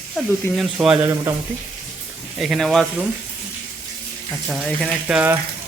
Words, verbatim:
দু তিনজন শোয়া যাবে মোটামুটি। এখানে ওয়াশরুম, আচ্ছা এখানে একটা